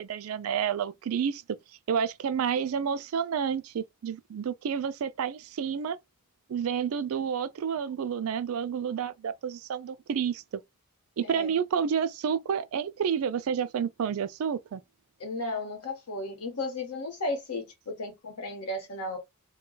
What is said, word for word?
da janela, o Cristo, eu acho que é mais emocionante de, do que você estar tá em cima vendo do outro ângulo, né? Do ângulo da, da posição do Cristo. E para é. mim o Pão de Açúcar é incrível. Você já foi no Pão de Açúcar? Não, nunca fui. Inclusive, eu não sei se tipo, tem que comprar ingresso na